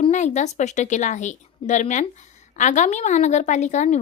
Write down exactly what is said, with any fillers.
पुन्हा एकदा स्पष्ट केला आहे। दरम्यान आगामी महानगरपालिका